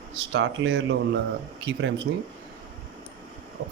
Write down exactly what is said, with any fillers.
start లేయర్లో ఉన్న key ఫ్రేమ్స్ని ఒక